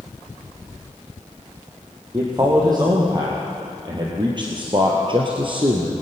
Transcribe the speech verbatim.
He had followed his own path and had reached the spot just as soon